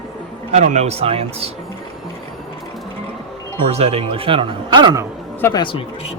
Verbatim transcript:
I don't know science. Or is that English? I don't know. I don't know. Stop asking me questions.